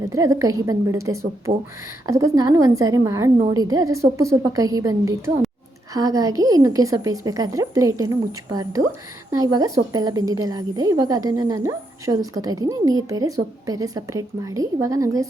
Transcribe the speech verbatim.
ಆದರೆ ಅದು ಕಹಿ ಬಂದುಬಿಡುತ್ತೆ ಸೊಪ್ಪು. ಅದಕ್ಕೋಸ್ಕರ ನಾನು ಒಂದು ಸಾರಿ ಮಾಡಿ ನೋಡಿದ್ದೆ, ಆದರೆ ಸೊಪ್ಪು ಸ್ವಲ್ಪ ಕಹಿ ಬಂದಿತ್ತು. ಹಾಗಾಗಿ ನುಗ್ಗೆ ಸೊಪ್ಪು ಬೇಯಿಸಬೇಕಾದ್ರೆ ಪ್ಲೇಟೇನು ಮುಚ್ಚಬಾರ್ದು. ನಾ ಇವಾಗ ಸೊಪ್ಪೆಲ್ಲ ಬೆಂದಿದ್ದೆಲ್ಲಾಗಿದೆ. ಇವಾಗ ಅದನ್ನು ನಾನು ಶೋಧಿಸ್ಕೊತಾ ಇದ್ದೀನಿ. ನೀರು ಬೇರೆ ಸೊಪ್ಪು ಬೇರೆ ಸಪ್ರೇಟ್ ಮಾಡಿ. ಇವಾಗ ನನಗೆ